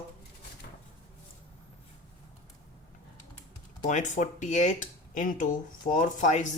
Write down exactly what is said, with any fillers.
zero point four eight into four five